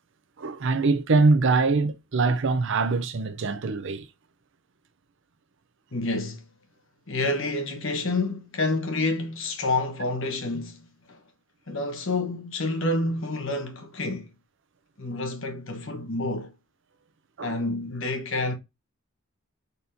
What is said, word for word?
and it can guide lifelong habits in a gentle way. Yes, early education can create strong foundations, and also children who learn cooking respect the food more, and they can